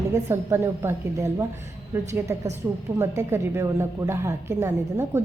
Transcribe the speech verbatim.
ಇಲ್ಲಿಗೆ ಸ್ವಲ್ಪನೇ ಉಪ್ಪು ಹಾಕಿದ್ದೆ ಅಲ್ವಾ, ರುಚಿಗೆ ತಕ್ಕಷ್ಟು ಉಪ್ಪು ಮತ್ತು ಕರಿಬೇವನ್ನು ಕೂಡ ಹಾಕಿ ನಾನು ಇದನ್ನು ಕುದಿ